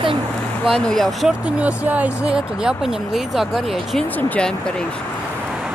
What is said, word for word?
Vai nu jau šortiņos jāiziet un jāpaņem līdzā garie džinsi un džemperīši.